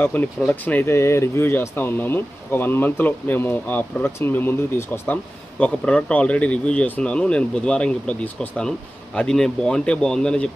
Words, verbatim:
కొన్ని ప్రొడక్ట్స్ని అయితే రివ్యూ చేస్తూ ఉన్నాము. ఒక వన్ మంత్లో మేము ఆ ప్రొడక్ట్స్ని మేము ముందుకు తీసుకొస్తాం. ఒక ప్రోడక్ట్ ఆల్రెడీ రివ్యూ చేస్తున్నాను, నేను బుధవారం ఇప్పుడు తీసుకొస్తాను. అది నేను బాగుంటే బాగుందని చెప్పి